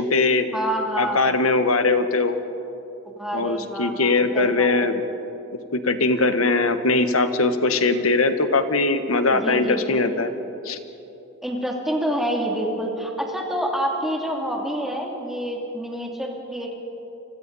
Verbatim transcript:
छोटे आकार में उगा रहे होते हो और उसकी केयर कर रहे हैं, उसकी कटिंग कर रहे हैं, अपने हिसाब से उसको शेप दे रहे हैं, तो काफ़ी मज़ा आता है, इंटरेस्टिंग रहता है। इंटरेस्टिंग तो है ये बिल्कुल। अच्छा, तो आपकी जो हॉबी है ये मिनिएचर क्रिएट